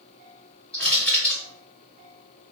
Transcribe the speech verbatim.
(no speech)